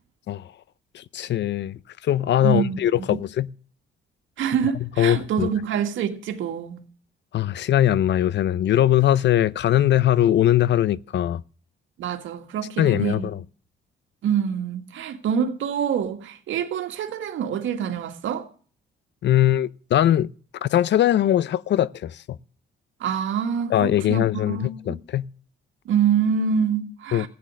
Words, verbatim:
어, 좋지. 그죠? 아, 나 언제 유럽 음. 가보지? 가보고 너도 싶은데. 뭐 갈 수 있지 뭐. 아, 시간이 안 나, 요새는. 유럽은 사실 가는데 하루, 오는데 하루니까 맞아. 시간이 그렇기는 해. 애매하더라고. 음. 너는 또 일본 최근에는 어딜 다녀왔어? 음, 난 가장 최근에 한 곳이 하코다테였어. 아, 나 얘기해준 그렇구나. 하코다테? 음. 응.